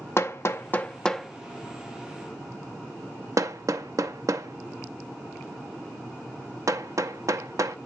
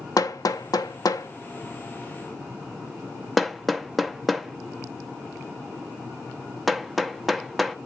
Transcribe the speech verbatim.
(no speech)